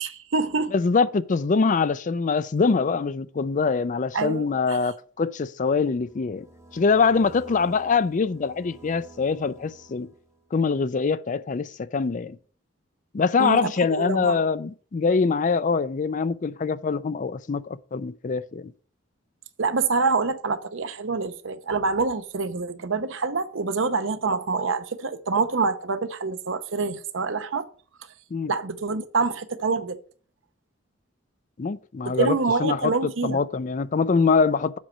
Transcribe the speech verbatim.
بالظبط، بتصدمها علشان ما اصدمها بقى، مش بتخضها يعني، علشان ايوه ما تفقدش السوائل اللي فيها يعني. عشان كده بعد ما تطلع بقى بيفضل عادي فيها السوائل، فبتحس القيمة الغذائية بتاعتها لسه كاملة يعني. بس انا ما اعرفش يعني، جميله برضه. انا جاي معايا اه يعني جاي معايا ممكن حاجة فيها لحوم او اسماك اكتر من فراخ يعني. لا بس انا هقول لك على طريقه حلوه للفراخ، انا بعملها للفراخ زي كباب الحله وبزود عليها طماطم. يعني على فكره الطماطم مع كباب الحله سواء فراخ سواء لحمه، مم. لا بتودي الطعم في حته تانيه بجد. ممكن، ما بترمي جربتش انا ميه احط كمان فيها. الطماطم يعني، الطماطم ما بحطها